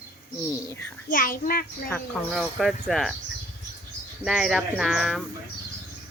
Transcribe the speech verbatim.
นี่ค่ะใหญ่มากเลยผักของเราก็จะได้รับน้ำ